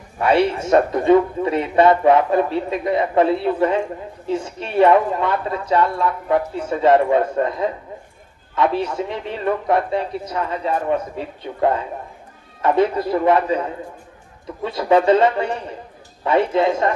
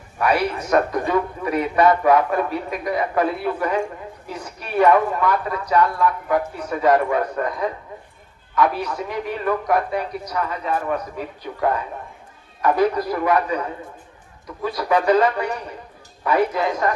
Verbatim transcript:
भाई सतयुग त्रेता द्वापर बीत गया, कलयुग है, इसकी आयु मात्र चार लाख बत्तीस हजार वर्ष है। अब इसमें भी लोग कहते हैं कि छह हजार वर्ष बीत चुका है, अभी तो शुरुआत है, तो कुछ बदला नहीं भाई। जैसा